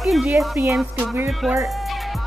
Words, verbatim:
G S P N Scoopy Report.